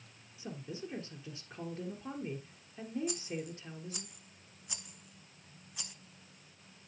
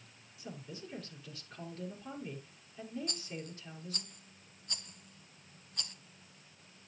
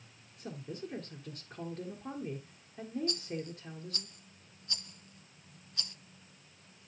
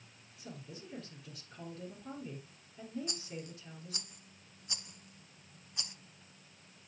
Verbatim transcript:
Some visitors have just called in upon me, and they say the town is